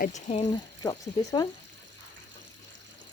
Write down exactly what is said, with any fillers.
add ten drops of this one.